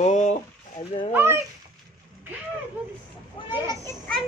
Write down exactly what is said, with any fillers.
Oh. Ano? Oh my God! Wala lakit.